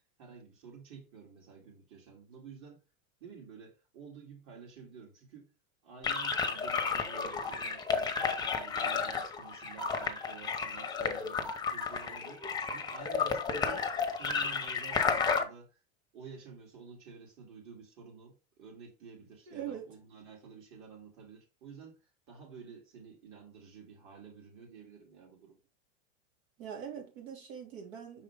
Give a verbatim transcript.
herhangi bir sorun çekmiyorum mesela günlük yaşamımda. Bu yüzden ne bileyim böyle olduğu gibi paylaşabiliyorum. Çünkü ailem o yaşamıyorsa onun çevresinde duyduğu bir sorunu örnekleyebilir ya da Evet. onunla alakalı bir şeyler anlatabilir. O yüzden daha böyle seni inandırıcı bir hale bürünüyor diyebilirim ya bu durum. Ya evet, bir de şey değil. Ben